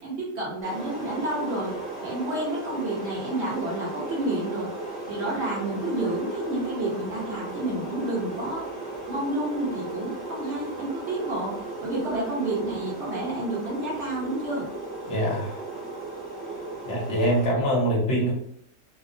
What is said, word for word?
Em tiếp cận đã đã lâu rồi, em quen với công việc này, em đã gọi là có kinh nghiệm rồi, thì rõ ràng mình cứ giữ cái những cái việc mình đang làm thì mình cũng đừng có mong lung thì cũng không hay, em cứ tiến bộ, bởi vì có vẻ công việc này có vẻ là em được đánh giá cao đúng chưa? Dạ. Yeah. Dạ, vậy em cảm ơn lời khuyên.